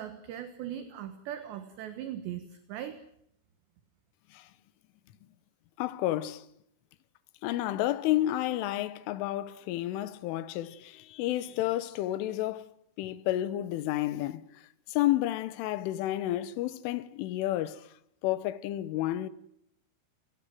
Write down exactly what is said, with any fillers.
uh, carefully after observing this, right? Of course. Another thing I like about famous watches is the stories of people who design them. Some brands have designers who spend years perfecting one